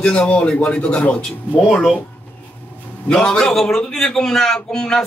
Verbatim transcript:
Tiene bola igualito que Rochi. Bolo. No, no, loco, pero tú tienes como una, como una